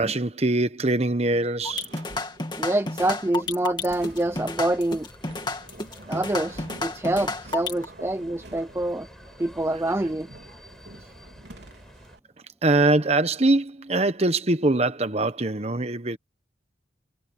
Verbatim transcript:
Brushing teeth, cleaning nails. Yeah, exactly. It's more than just avoiding others. It's help, self-respect, respect for people around you. And honestly, uh, it tells people a lot about you, you know. If it